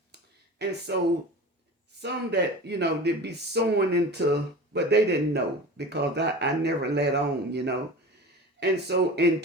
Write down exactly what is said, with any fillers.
And so some that, you know, they'd be sowing into, but they didn't know because I, I never let on, you know. And so in